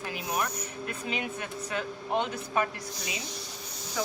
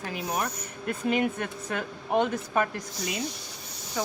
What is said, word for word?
anymore. This means that uh, all this part is clean. So